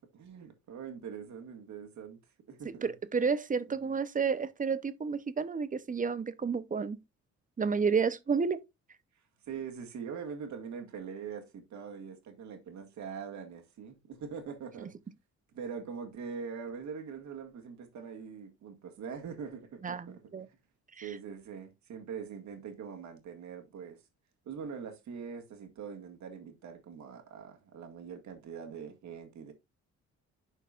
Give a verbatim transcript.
Oh, interesante, interesante. Sí, pero, pero es cierto como ese estereotipo mexicano de que se llevan bien como con la mayoría de su familia. Sí, sí, sí, obviamente también hay peleas y todo, y está con la que no se hablan y así. Pero como que a pesar de que no se hablan, pues siempre están ahí juntos, ¿eh? Ah, sí. Sí, sí, sí. Siempre se intenta como mantener, pues, pues bueno, en las fiestas y todo, intentar invitar como a, a- a la mayor cantidad de gente y de